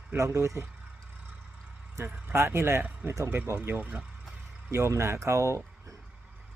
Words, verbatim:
ลองดูสิพระนี่แหละไม่ต้องไปบอกโยมหรอกโยมน่ะเขา